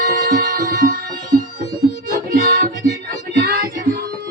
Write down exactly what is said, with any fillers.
अपना वतन अपना जहां